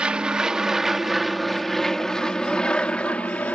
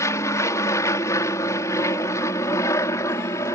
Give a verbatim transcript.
(no speech)